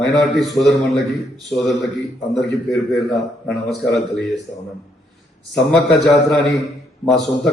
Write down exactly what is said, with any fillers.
Minority సోదరుమణులకి సోదరులకి అందరికీ పేరు పేరున నా నమస్కారాలు తెలియజేస్తా ఉన్నాను. సమ్మక్క జాతర అని మా సొంత